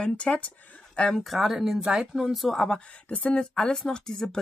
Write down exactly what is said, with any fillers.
könntet, ähm, gerade in den Seiten und so, aber das sind jetzt alles noch diese